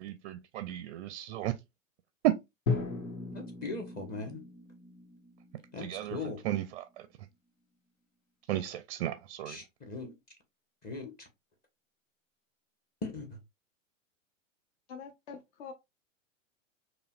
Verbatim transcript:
for twenty years. So that's beautiful, man. That's together cool. for twenty-five. twenty-six now, sorry. Shoot. Shoot. Oh, that's so cool.